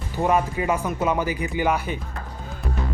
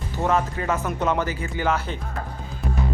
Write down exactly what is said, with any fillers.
थोरात क्रीडा संकुलामध्ये घेतलेला आहे.